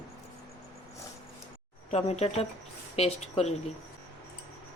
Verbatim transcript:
টমেটোটা পেস্ট করে নিই।